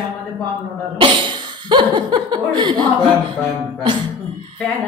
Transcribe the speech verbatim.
मध्ये पाहून फ्यान